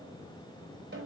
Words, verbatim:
(no speech)